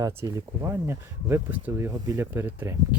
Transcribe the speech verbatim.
лікування, випустили його біля перетримки.